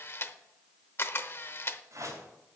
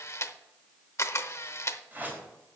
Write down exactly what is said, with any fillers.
(no speech)